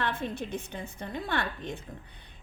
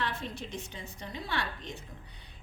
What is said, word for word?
Half inch డిస్టెన్స్తోనే mark చేసుకున్నాం.